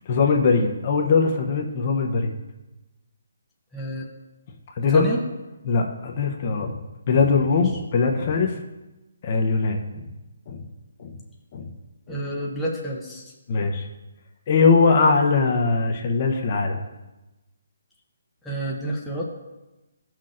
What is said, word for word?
نظام البريد، أول دولة استخدمت نظام البريد. آه، هديك بريطانيا؟ لا، هديك اختيارات: بلاد الروم، بلاد فارس، آه، اليونان. آه، بلاد فارس. ماشي. ايه هو أعلى شلال في العالم؟ آه، اديني اختيارات.